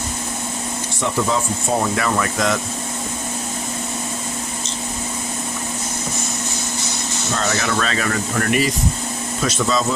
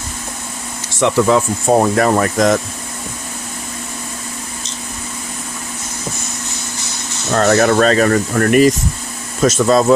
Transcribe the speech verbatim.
Stop the valve from falling down like that. Alright, I got a rag under, underneath. Push the valve up.